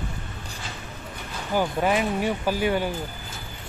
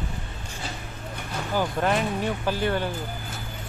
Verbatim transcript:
Oh, brand new Palli Velugu.